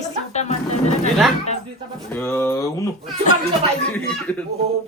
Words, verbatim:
ಊಟ ಮಾಡ್ತಾ ಇದ್ದಾರೆ.